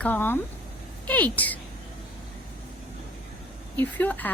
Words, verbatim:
come eight. If you